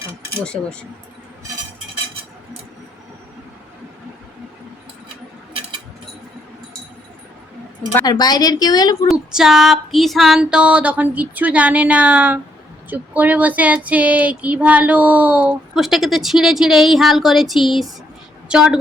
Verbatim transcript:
বসে বসে। আর বাইরের কেউ এলে পুরো চুপচাপ, কি শান্ত, তখন কিচ্ছু জানে না, চুপ করে বসে আছে। কি ভালো, পোস্টটাকে তো ছিঁড়ে ছিঁড়ে এই হাল করেছিস, চট